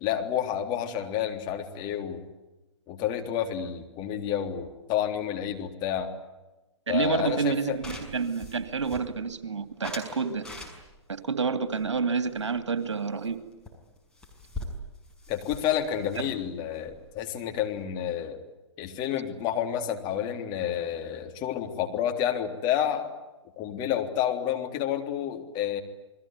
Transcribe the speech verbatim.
لا، بوحة بوحة شغال مش عارف ايه و... وطريقته بقى في الكوميديا، وطبعا يوم العيد وبتاع. كان ليه برضه فانا فيلم شايف تاني كان كان حلو برضه، كان اسمه بتاع كتكوت ده. كتكوت ده برضه كان اول ما نزل كان عامل ضجه رهيبه. كتكوت فعلا كان جميل. آه، تحس ان كان آه، الفيلم بيتمحور مثلا حوالين آه، شغل مخابرات يعني وبتاع، وقنبله وبتاع، ورغم كده برضو آه،